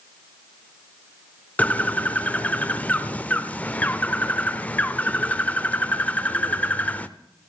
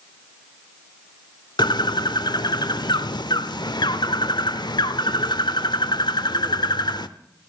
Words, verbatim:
(no speech)